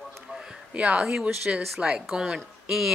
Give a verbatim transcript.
Y'all, he was just like going in.